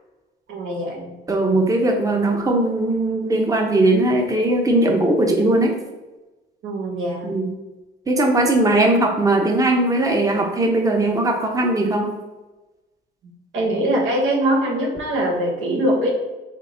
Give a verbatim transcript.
À vậy. Ừ, một cái việc mà nó không liên quan gì đến cái kinh nghiệm cũ của chị luôn ấy. Ừ, dạ. Ừ. Thế trong quá trình mà em học mà tiếng Anh với lại học thêm bây giờ thì em có gặp khó khăn gì không? Em nghĩ là cái cái khó khăn nhất nó là về kỷ luật ấy.